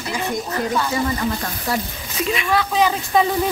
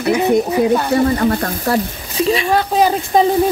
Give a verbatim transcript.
Ala, si, si Rick naman ang matangkad. Sige na, Kuya Rick, talunin.